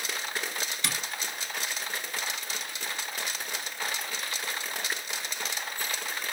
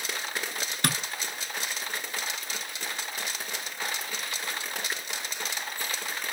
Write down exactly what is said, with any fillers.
(no speech)